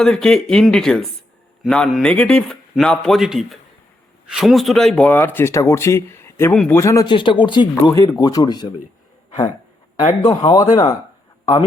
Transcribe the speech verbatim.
তাদেরকে in details, না negative না পজিটিভ, সমস্তটাই বলার চেষ্টা করছি এবং বোঝানোর চেষ্টা করছি গ্রহের গোচর হিসাবে। হ্যাঁ, একদম হাওয়াতে না আমি